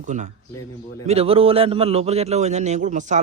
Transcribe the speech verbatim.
అనుకున్నా మీరు ఎవరు పోలే అంటే మరి లోపలికి ఎట్లా పోయిందని నేను కూడా మస్తు